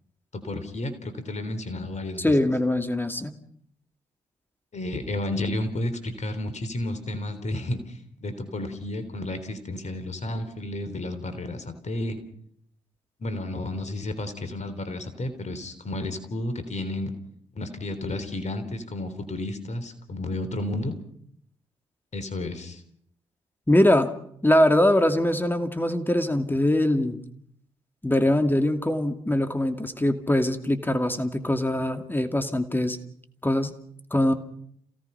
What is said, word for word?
Topología, creo que te lo he mencionado varias Sí, me veces. lo mencionaste. Eh, Evangelion puede explicar muchísimos temas de, de topología con la existencia de los ángeles, de las barreras A T. Bueno, no, no sé si sepas qué son las barreras A T, pero es como el escudo que tienen unas criaturas gigantes como futuristas, como de otro mundo. Eso es. Mira, la verdad ahora sí me suena mucho más interesante el ver Evangelion como me lo comentas, que puedes explicar bastante cosas, eh, bastantes cosas con